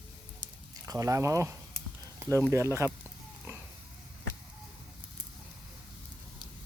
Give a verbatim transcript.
ขอลามเขาเริ่มเดือดแล้วครับ